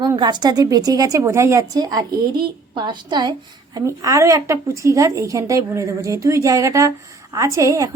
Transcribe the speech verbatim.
এবং গাছটাতে বেঁচে গেছে বোঝাই যাচ্ছে। আর এরই পাশটায় আমি আরও একটা পুচকি গাছ এইখানটায় বুনে দেবো, যেহেতু এই জায়গাটা আছে এখন